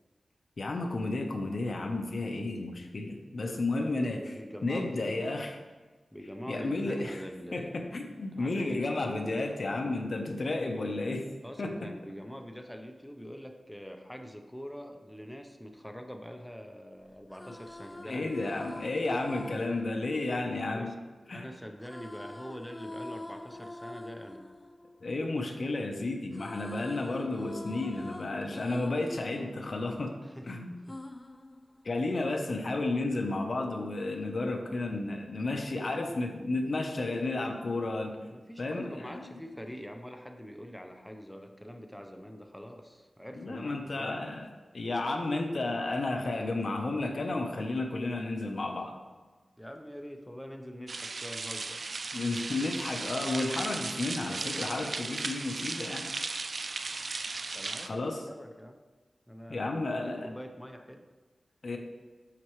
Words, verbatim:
يا عم كوميديا كوميديا يا عم، فيها ايه المشكلة؟ بس المهم أنا بيجمعوا نبدأ يا أخي. بيجمعوا يا مين اللي إفيهات من ال... مين من اللي بيجمع اليوتيوب. فيديوهات يا عم؟ انت بتتراقب ولا ايه؟ اه صدقني بيجمعوا فيديوهات على اليوتيوب، يقول لك آه، حجز كورة لناس متخرجة بقالها اربعتاشر سنة، ده ايه ده يا عم؟ ايه يا عم الكلام ده ليه يعني يا انا س- عم؟ انا صدقني بقى هو ده اللي بقاله اربعتاشر سنة، ده انا. ايه المشكلة يا سيدي؟ ما احنا بقالنا برضه سنين، انا بقاش انا ما بقتش عد خلاص. خلينا بس نحاول ننزل مع بعض ونجرب كده، ن- نمشي، عارف، نت- نتمشى نلعب كورة. ما فيش برضه، ما فاهم؟ عادش في فريق يا عم، ولا حد بيقول لي على حجز ولا الكلام بتاع زمان ده، خلاص عرفوا لا ان ما انا انت فاضي. يا عم انت، انا هجمعهم لك انا وخلينا كلنا ننزل مع بعض. يا عم يا ريت والله، ننزل نضحك شوية نهزر. نضحك اه، والحركة منها على فكرة، حركة الجسم دي مفيدة يعني. طب عادي خلاص. نتفرج يا عم، يا انا عم هجيب لي كوباية مية حلو.